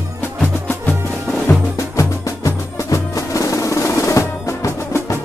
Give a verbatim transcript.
(no speech)